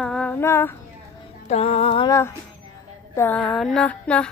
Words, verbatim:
na na na na na na.